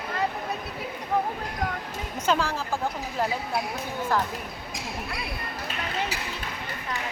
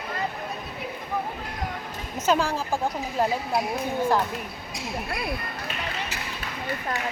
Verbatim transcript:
Masama nga pag ako naglalaro, dami ko sinasabi.